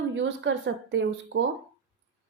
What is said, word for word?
Use कर सकते हैं उसको।